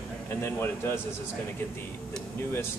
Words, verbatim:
And then what it does is it's going to get the, the newest